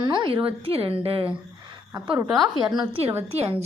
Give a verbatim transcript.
ஒன்று இருபத்தி ரெண்டு. அப்போ ரூட் ஆஃப் இரநூத்தி இருபத்தி அஞ்சு.